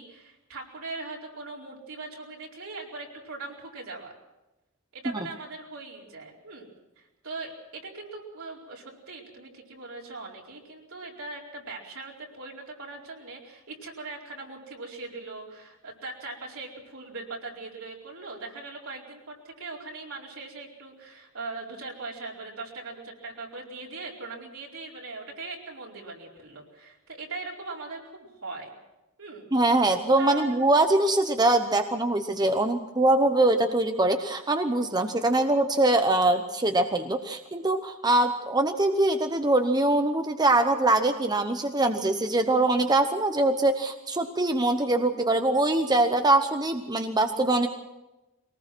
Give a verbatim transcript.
ঠাকুরের হয়তো কোনো মূর্তি বা ছবি দেখলেই একবার একটু প্রণাম ঠুকে যাওয়া, এটা মানে আমাদের হয়েই যায়। হুম তো এটা কিন্তু সত্যি, এটা তুমি ঠিকই বলেছো, অনেকেই কিন্তু এটা একটা ব্যবসাতে পরিণত করার জন্য ইচ্ছে করে একখানা মূর্তি বসিয়ে দিল, তার চারপাশে একটু ফুল বেলপাতা দিয়ে দিল, এ করলো, দেখা গেল কয়েকদিন পর থেকে ওখানেই মানুষে এসে একটু দু চার পয়সা মানে দশ টাকা দু চার টাকা করে দিয়ে দিয়ে প্রণামী দিয়ে দিয়ে মানে ওটাকে একটা মন্দির বানিয়ে ফেললো। তো এটা এরকম আমাদের খুব হয়। হুম হ্যাঁ হ্যাঁ, তো তা মানে ভুয়া জিনিসটা যেটা দেখানো হয়েছে যে অনেক ভুয়া ভাবে এটা তৈরি করে, আমি বুঝলাম সেটা নাইলে হচ্ছে আহ সে দেখাইলো, কিন্তু আহ অনেকের কি এটাতে ধর্মীয় অনুভূতিতে আঘাত লাগে কিনা আমি সেটা জানতে চাইছি। যে ধরো অনেকে আছে না যে হচ্ছে সত্যি মন থেকে ভক্তি করে এবং ওই জায়গাটা আসলেই মানে বাস্তবে অনেক